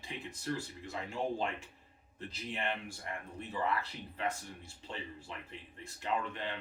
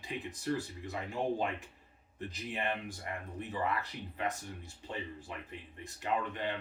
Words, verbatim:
take it seriously, because I know, like, the G Ms and the league are actually invested in these players. Like, they, they scouted them,